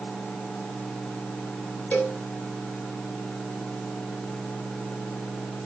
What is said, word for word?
(no speech)